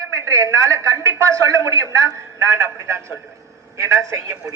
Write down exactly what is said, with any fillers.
என்று என்னால கண்டிப்பா சொல்ல முடியும்னா நான் அப்படிதான் சொல்லுவேன். ஏன்னா செய்ய முடியும்.